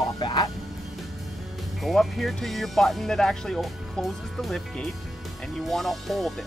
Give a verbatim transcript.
off at. Go up here to your button that actually closes the lift gate, and you want to hold it.